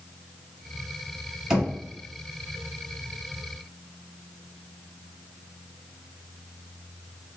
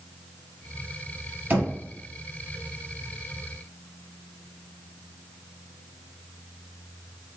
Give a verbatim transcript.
(no speech)